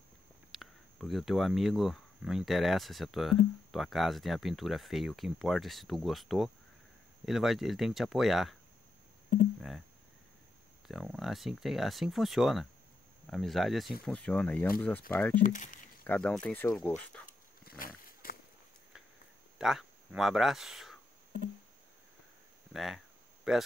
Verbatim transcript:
Porque o teu amigo não interessa se a tua, tua casa tem a pintura feia. O que importa é se tu gostou, ele, vai, ele tem que te apoiar, né? Então assim que, tem, assim que funciona. A amizade é assim que funciona. E ambas as partes, cada um tem seu gosto, né? Tá? Um abraço, né? Peço